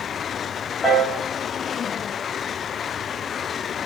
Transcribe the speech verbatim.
(no speech)